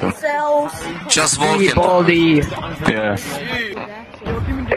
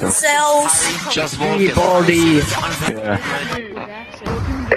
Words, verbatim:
Cells. Just walking. Baldy. Yeah.